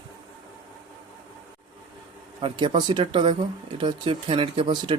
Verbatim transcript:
আর ক্যাপাসিটারটা দেখো, এটা হচ্ছে ফ্যানের ক্যাপাসিটার